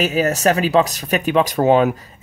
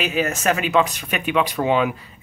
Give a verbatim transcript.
seventy bucks for fifty bucks for one,